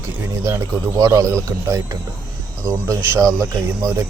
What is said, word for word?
വിനീതനടക്കം ഒരുപാട് ആളുകൾക്ക് ഉണ്ടായിട്ടുണ്ട്. അതുകൊണ്ട് ഇൻഷാ അല്ലാഹ് കഴിയുന്നവരൊക്കെ